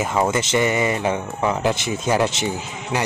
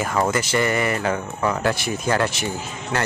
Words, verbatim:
好的是了，我的去天的去那。